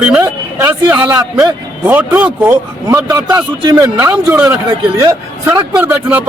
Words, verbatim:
में ऐसी हालात में वोटरों को मतदाता सूची में नाम जोड़े रखने के लिए सड़क पर बैठना